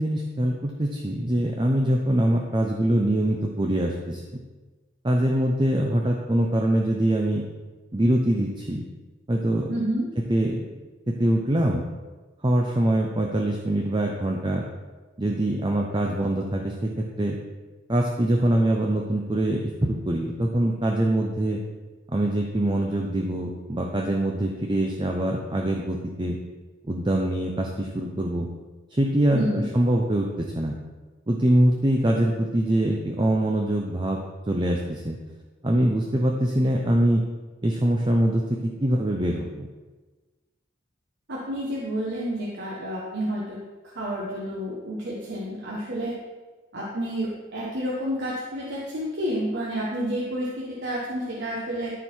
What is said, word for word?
জিনিস খেয়াল করতেছি যে আমি যখন আমার কাজগুলো নিয়মিত করে আসতেছি, কাজের মধ্যে হঠাৎ কোনো কারণে যদি আমি বিরতি দিচ্ছি, হয়তো হু, হু। খেতে, খেতে উঠলাম, খাওয়ার সময় পঁয়তাল্লিশ মিনিট বা এক ঘন্টা যদি আমার কাজ বন্ধ থাকে, সেক্ষেত্রে কাজটি যখন আমি আবার নতুন করে শুরু করি, তখন কাজের মধ্যে আমি যে একটি মনোযোগ দিব বা কাজের মধ্যে ফিরে এসে আবার আগের গতিতে উদ্যম নিয়ে কাজটি শুরু করব, সেটি আর হুম, সম্ভব হয়ে উঠতেছে না। প্রতি মুহূর্তেই কাজের প্রতি যে একটি অমনোযোগ ভাব চলে আসতেছে। আমি বুঝতে পারতেছি না আমি এই সমস্যার মধ্য থেকে কিভাবে বের হব? আপনি যে বললেন যে কা আপনি হয়তো খাওয়ার জন্য উঠেছেন। আসলে আপনি একই রকম কাজ করে যাচ্ছেন কি? মানে আপনি যেই পরিস্থিতিতে আছেন সেটা আসলে